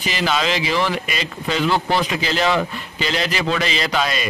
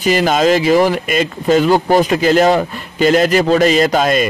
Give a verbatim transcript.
ची नावे घेऊन एक फेसबुक पोस्ट केल्या केल्याचे पुढे येत आहे।